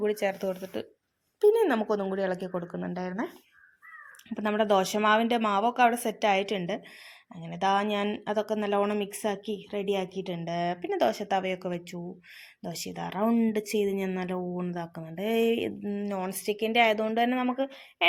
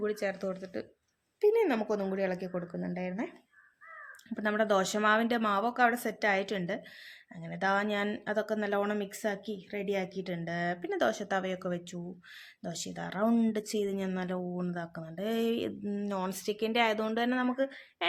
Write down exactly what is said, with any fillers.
കൂടി ചേർത്ത് കൊടുത്തിട്ട് പിന്നെ നമുക്കൊന്നും കൂടി ഇളക്കി കൊടുക്കുന്നുണ്ടായിരുന്നേ. അപ്പം നമ്മുടെ ദോശമാവിൻ്റെ മാവൊക്കെ അവിടെ സെറ്റായിട്ടുണ്ട്. അങ്ങനെ ദാ ഞാൻ അതൊക്കെ നല്ലോണം മിക്സാക്കി റെഡിയാക്കിയിട്ടുണ്ട്. പിന്നെ ദോശ തവയൊക്കെ വെച്ചു. ദോശ ഇതാ റൗണ്ട് ചെയ്ത് ഞാൻ നല്ലോണം ഇതാക്കുന്നുണ്ട്. നോൺ സ്റ്റിക്കിൻ്റെ ആയതുകൊണ്ട് തന്നെ നമുക്ക്